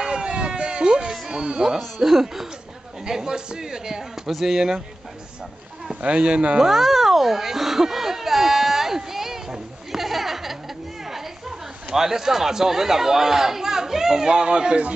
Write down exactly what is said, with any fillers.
Oups! On y va. Elle n'est pas sûre, elle. Vas-y, Yana. Hey, Yana. Wow! Ah, laisse ça avancer, on veut la voir. On va voir un peu.